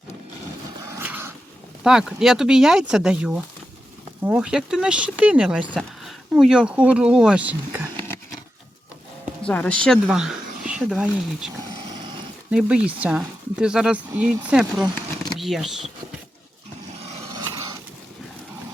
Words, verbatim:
Так, я тобі яйця даю. Ох, як ти нащетинилася. Моя хорошенька. Зараз ще два. Ще два яєчка. Не бийся. Ти зараз яйце проб'єш.